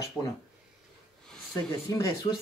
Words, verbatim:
spune să găsim resurse